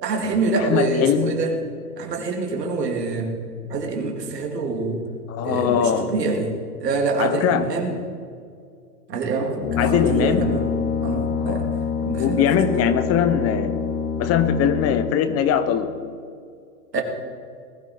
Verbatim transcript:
احمد حلمي، لا احمد واسمه ايه حلمي. ده، احمد حلمي كمان وعادل امام افيهاته آه، مش اه، طبيعي. لا لا، على عادل فكره امام، عادل امام كان عادل خطير. لا امام اه لا، كان بحبه وبيعمل جدا. يعني مثلا، مثلا في فيلم فرقه ناجي عطا الله.